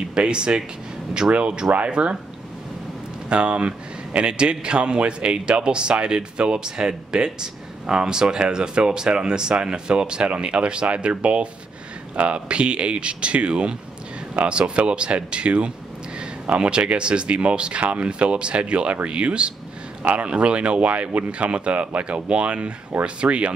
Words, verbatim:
basic drill driver. Um, and it did come with a double-sided Phillips head bit. Um, so it has a Phillips head on this side and a Phillips head on the other side. They're both uh, P H two, uh, so Phillips head two, um, which I guess is the most common Phillips head you'll ever use. I don't really know why it wouldn't come with a like a one or a three on